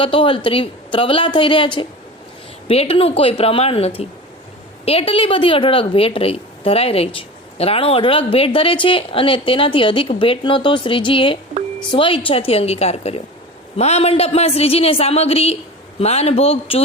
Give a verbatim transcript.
કતોહલ ત્રવલા થઈ રહ્યા છે. ભેટનું કોઈ પ્રમાણ નથી. એટલી બધી અઢળક ભેટ રહી ધરાઈ રહી છે. રાણો અઢળક ભેટ ધરે છે અને તેનાથી અધિક ભેટનો તો શ્રીજીએ સ્વ ઈચ્છાથી અંગીકાર કર્યો. મહામંડપમાં શ્રીજીને સામગ્રી માનભોગ